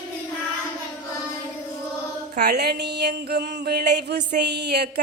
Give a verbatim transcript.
களனியெங்கும் விளைவு செய்ய